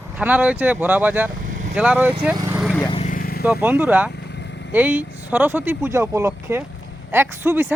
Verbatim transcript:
থানা রয়েছে ভোরাবাজার, জেলা রয়েছে পুরুলিয়া। তো বন্ধুরা, এই সরস্বতী পূজা উপলক্ষে এক সুবিশাল